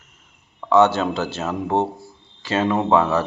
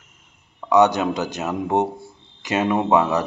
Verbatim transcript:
আজ আমরা জানব কেন বাঙালি